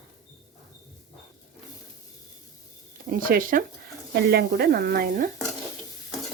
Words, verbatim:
അതിനുശേഷം എല്ലാം കൂടെ നന്നായി ഒന്ന്